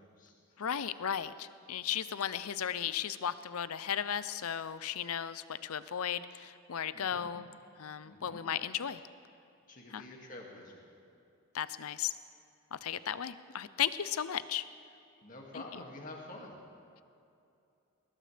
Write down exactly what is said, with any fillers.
Right, right. And she's the one that has already she's walked the road ahead of us, so she knows what to avoid, where to go, um, what we might enjoy. She could Huh, be your trailblazer. that's nice. I'll take it that way. All right, thank you so much. No Thank you. problem. You have fun.